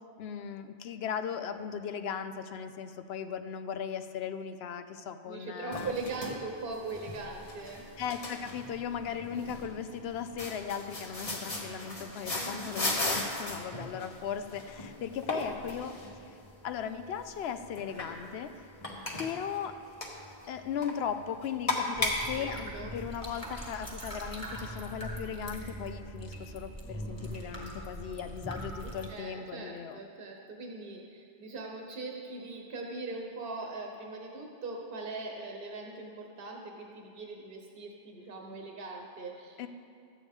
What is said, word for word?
Mhmm, che grado appunto di eleganza, cioè nel senso poi vor non vorrei essere l'unica, che so, con Dice troppo elegante o poco elegante? Eh, cioè capito, io magari l'unica col vestito da sera e gli altri che hanno messo tranquillamente un paio di pantaloni no vabbè allora forse perché poi ecco io allora mi piace essere elegante, però, ehm, non troppo, quindi capito, se per una volta capita veramente che sono quella più elegante, poi finisco solo per sentirmi veramente quasi a disagio tutto il Okay, tempo, certo, certo. Quindi diciamo cerchi di capire un po', ehm, prima di tutto qual è, ehm, l'evento importante che ti richiede di vestirti, diciamo, elegante. E